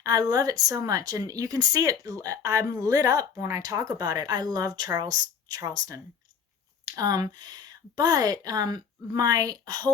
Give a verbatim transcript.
I love it so much, and you can see it. l- I'm lit up when I talk about it. I love Charles Charleston. Um, but um, my whole